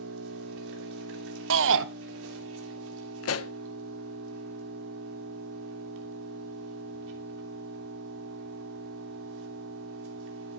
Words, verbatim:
Oh!